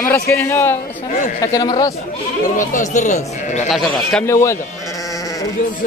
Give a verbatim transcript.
كم راس كاين هنا؟ شحال كاين من راس؟ أربعطاش دراس. أربعطاش راس، كامله والده.